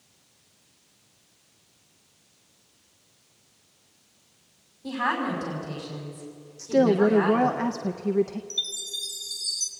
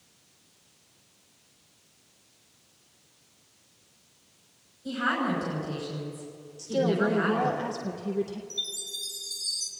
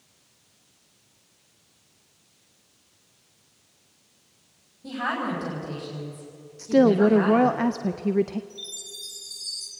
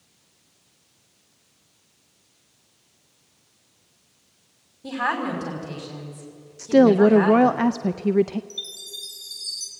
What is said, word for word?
He had no temptations. He Still, could what not a have royal them. aspect he retained.